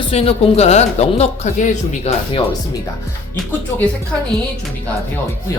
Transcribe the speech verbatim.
수 있는 공간 넉넉하게 준비가 되어 있습니다. 입구 쪽에 세 칸이 준비가 되어 있고요.